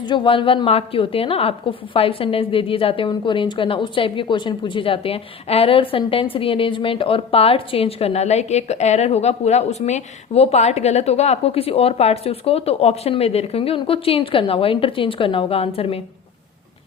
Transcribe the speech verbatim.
जो one one mark के होते हैं ना, आपको फाइव सेंटेंस दे दिए जाते हैं, उनको अरेंज करना, उस टाइप के क्वेश्चन पूछे जाते हैं। एरर, सेंटेंस रीअरेंजमेंट और पार्ट चेंज करना, लाइक एक एरर होगा पूरा, उसमें वो पार्ट गलत होगा, आपको किसी और पार्ट से उसको तो ऑप्शन में दे रखेंगे, उनको चेंज करना होगा, इंटरचेंज करना होगा आंसर में।